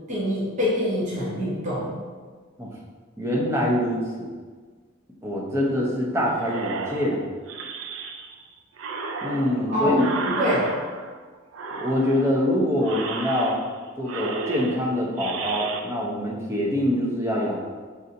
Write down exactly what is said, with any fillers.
定义被定义成运动。哦，原来如此，我真的是大开眼界。嗯，所以、哦、对，我觉得如果我们要做个健康的宝宝，那我们铁定就是要养